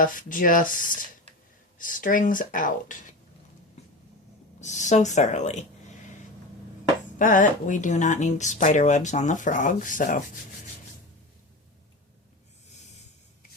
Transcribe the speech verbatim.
just strings out so thoroughly. But we do not need spider webs on the frog, so